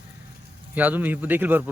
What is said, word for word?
हे अजून ही देखील भरपूर